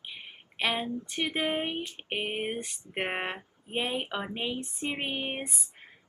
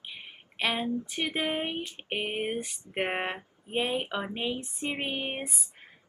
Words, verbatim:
And today is the Yay or Nay series.